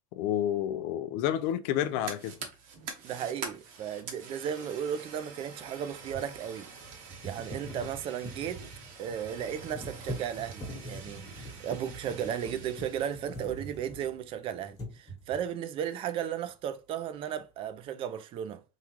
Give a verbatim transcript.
و- وزي ما تقول كبرنا على كده. ده حقيقي. فده ده زي ما بيقولوا كده، ما كانتش حاجه باختيارك قوي. يعني انت مثلا جيت آه، لقيت نفسك بتشجع الاهلي، يعني ابوك بيشجع الاهلي، جدك بيشجع الاهلي، فانت اوريدي بقيت زيهم بتشجع الاهلي. فانا بالنسبه لي الحاجه اللي انا اخترتها ان انا ابقى بشجع برشلونه.